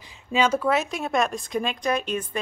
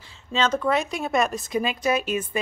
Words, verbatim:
Now the great thing about this connector is that